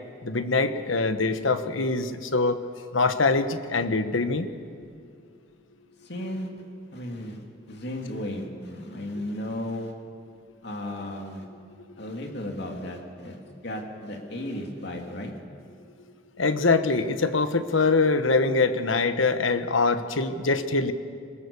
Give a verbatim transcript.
The Midnight, uh, their stuff is so nostalgic and dreamy. Synth, I mean, Synthwave. I know um, a little about that. It's got the eighties vibe, right? Exactly, it's a perfect for uh, driving at night uh, and or chill, just chill.